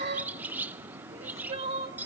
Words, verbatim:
(no speech)